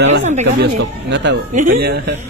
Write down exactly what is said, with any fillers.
Sampai ke bioskop, nggak tahu. Pokoknya